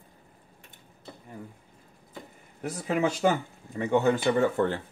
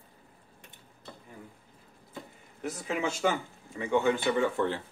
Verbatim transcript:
And this is pretty much done. Let me go ahead and serve it up for you.